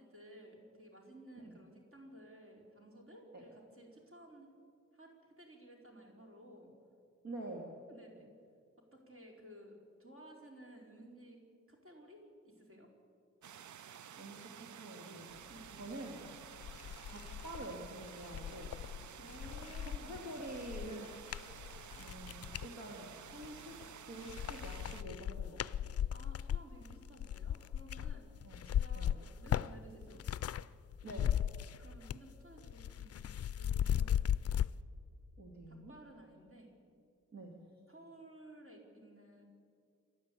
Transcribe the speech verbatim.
되게 맛있는 그런 식당들, 장소들 네. 같이 추천해드리기로 했잖아요, 서로. 네. 네네. 어떻게 그 좋아하시는 음식 카테고리 있으세요? 음식 카테고리. 저는 닭발을 좋아하고 카테고리는 음, 일단 한식, 중식, 야식 이런 거. 아, 그럼 되게 비슷한데요? 그러면은 제가 내가 알려드릴게요. 네. 그럼 먼저 추천해주세요. 어디요? 닭발은 아닌데 네. 서울에 있는